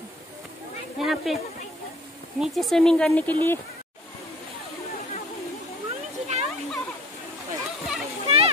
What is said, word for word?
यहाँ पे नीचे स्विमिंग करने के लिए